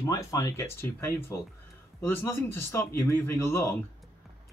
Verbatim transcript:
You might find it gets too painful. Well, there's nothing to stop you moving along